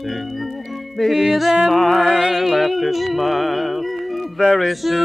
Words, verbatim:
dancing. Meet him smile after smile. Very soon